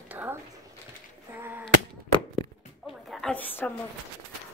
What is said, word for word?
Dog. Uh, oh my god, I just stumbled.